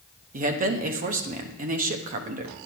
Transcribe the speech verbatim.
He had been a forced man and a ship carpenter.